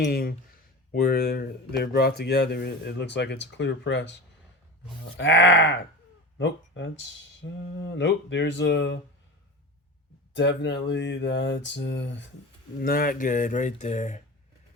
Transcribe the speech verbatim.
where they're brought together, it, it looks like it's a clear press. Uh, ah, nope, that's uh, nope. There's a definitely that's uh, not good right there.